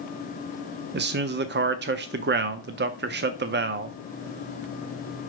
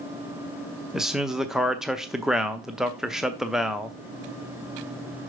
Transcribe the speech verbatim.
As soon as the car touched the ground, the doctor shut the valve.